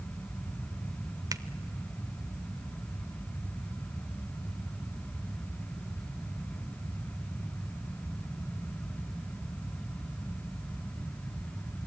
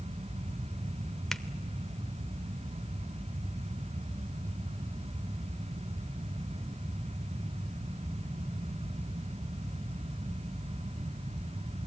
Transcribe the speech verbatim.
(no speech)